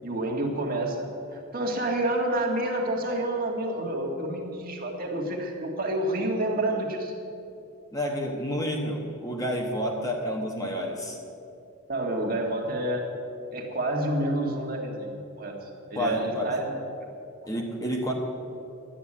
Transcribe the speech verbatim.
E o Engel começa: estão se arriando na mina, estão se arriando na mina. Eu, eu, eu me lixo, até eu, eu, eu rio lembrando disso. Não, no livro, o Gaivota é um dos maiores. Não, meu, o Gaivota é, é quase o menos um da resenha, correto? Ele, quase, é, quase. Ele, ele, ele